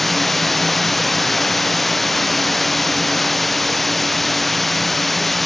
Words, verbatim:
(no speech)